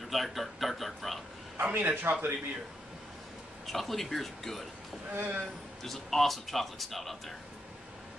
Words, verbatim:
They're dark, dark, dark, dark brown. I mean a chocolatey beer. Chocolatey beers are good. Uh, There's an awesome chocolate stout out there.